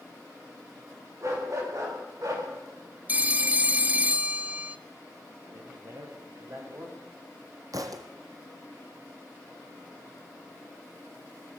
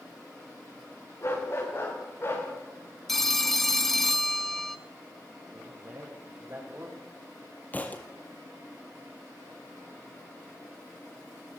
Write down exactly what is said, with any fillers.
That was